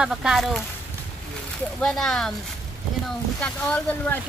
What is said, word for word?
avocado. When um you know we got all the right